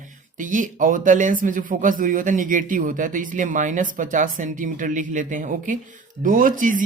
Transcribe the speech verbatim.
तो ये अवतल लेंस में जो फोकस दूरी होता है निगेटिव होता है, तो इसलिए माइनस पचास सेंटीमीटर लिख लेते हैं। ओके, दो चीज